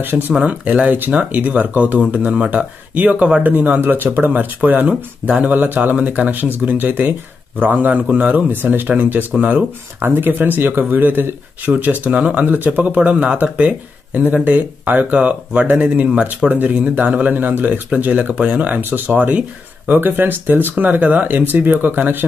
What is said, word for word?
Instructions మనం ఎలా ఇచ్చినా ఇది వర్క్ అవుతూ ఉంటుందన్నమాట. ఈ యొక్క వర్డ్ నేను అందులో చెప్పడం మర్చిపోయాను. దానివల్ల చాలా మంది కనెక్షన్స్ గురించి అయితే రాంగ్ గా అనుకున్నారు, మిస్అండర్స్టాండింగ్ చేసుకున్నారు. అందుకే ఫ్రెండ్స్ ఈ యొక్క వీడియో అయితే షూట్ చేస్తున్నాను. అందులో చెప్పకపోవడం నా తప్పే, ఎందుకంటే ఆ యొక్క వర్డ్ అనేది నేను మర్చిపోవడం జరిగింది. దానివల్ల నేను అందులో ఎక్స్ప్లెయిన్ చేయలేకపోయాను. I'm so sorry. Okay friends, తెలుసుకున్నారు కదా ఎంసీబీ యొక్క కనెక్షన్